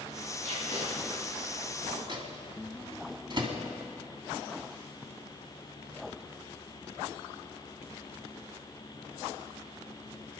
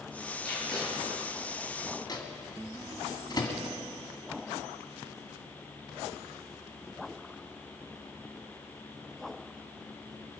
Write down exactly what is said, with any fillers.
(no speech)